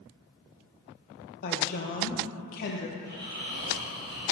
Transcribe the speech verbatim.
By John Kendrick.